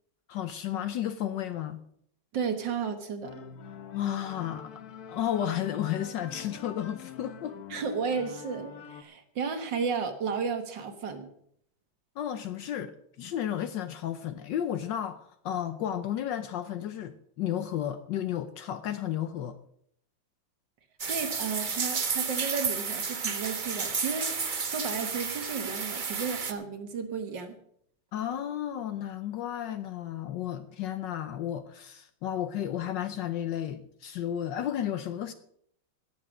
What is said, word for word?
好吃吗？是一个风味吗？对，超好吃的。哇，哦，我很我很喜欢吃臭豆腐。我也是。然后还有老友炒粉。哦，什么是是哪种类型的炒粉呢？因为我知道，呃，广东那边的炒粉就是牛河，牛牛炒干炒牛河。对，呃，它它跟那个牛河是挺类似的，其实说白了其实就是一样的，只是呃名字不一样。哦，难怪呢！我天呐，我哇，我可以，我还蛮喜欢这一类食物的。哎，我感觉我什么都